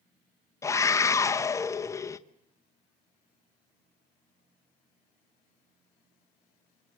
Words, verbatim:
(no speech)